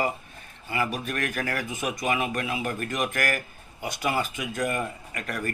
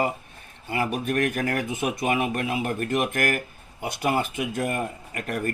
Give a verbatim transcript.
আমরা বুদ্ধিবীর চ্যানেলে দুশো চুরানব্বই নম্বর ভিডিওতে অষ্টম আশ্চর্য একটা ভিডিও